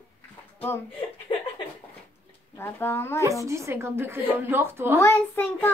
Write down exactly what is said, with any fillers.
Bon. Bah, apparemment. Qu'est-ce que tu dis cinquante degrés dans le nord, toi? Moins cinquante.